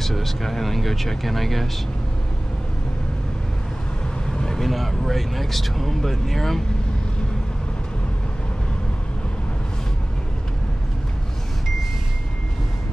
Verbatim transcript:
to this guy and then go check in, I guess. Maybe not right next to him, but near him.